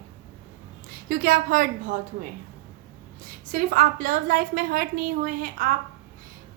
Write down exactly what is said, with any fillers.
क्योंकि आप हर्ट बहुत हुए हैं। सिर्फ आप लव लाइफ में हर्ट नहीं हुए हैं, आप